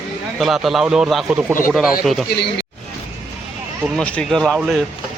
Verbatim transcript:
चला आता लावल्यावर दाखवतो कुठं कुठं लावतो. पूर्ण स्टिकर लावले.